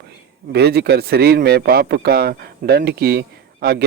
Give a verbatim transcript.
भेजकर शरीर में पाप का दंड की आज्ञा